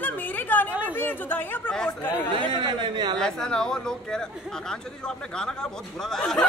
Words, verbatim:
मेरे गाने में भी जुदाइयाँ प्रमोट कर रहे हैं। नहीं नहीं नहीं ऐसा ना हो, लोग कह रहे आकांक्षा जी जो आपने गाना गाया बहुत बुरा गाया।